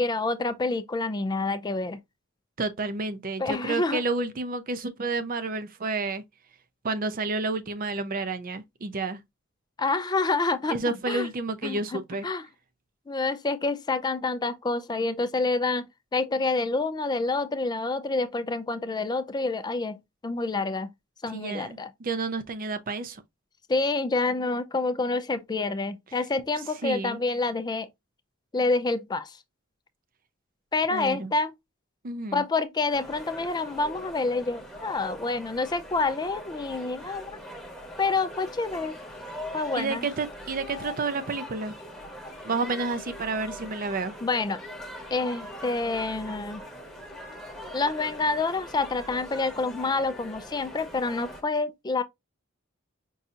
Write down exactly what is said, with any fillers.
era otra película ni nada que ver. Totalmente. Yo creo que lo último que supe de Marvel fue cuando salió la última del Hombre Araña y ya. Eso fue lo último que yo supe. No sé, es que sacan tantas cosas y entonces le dan la historia del uno, del otro y la otra y después el reencuentro del otro y el- ay, es, es muy larga, son Sí, muy ya, largas. yo no, no está en edad para eso. Sí, ya no, es como que uno se pierde. Hace tiempo que yo Sí, también la dejé, le dejé el paso. Pero bueno. esta fue Ujú. porque de pronto me dijeron, vamos a verla. Y yo, ah, bueno, no sé cuál es, ni nada, pero fue chévere, fue ¿Y de qué buena. te- y de qué trató la película? Más o menos así para ver si me la veo. Bueno, este, los Vengadores, o sea, trataban de pelear con los malos como siempre, pero no fue la